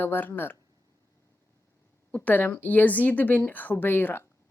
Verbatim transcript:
Governor. ഉത്തരം Yazid bin Hubaira.